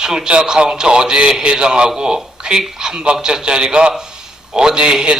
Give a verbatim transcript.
숫자 카운트 어디에 해당하고 퀵 한 박자짜리가 어디에 해당